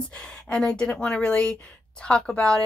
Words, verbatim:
and I didn't want to really talk about